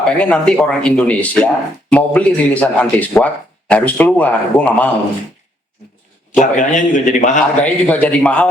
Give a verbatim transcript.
Pengen nanti orang Indonesia mau beli rilisan anti-squat harus keluar, gue nggak mau. Harganya juga jadi mahal. Harganya juga jadi mahal.